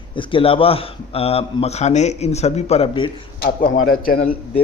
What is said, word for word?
इसके अलावा मखाने, इन सभी पर अपडेट आपको हमारा चैनल दे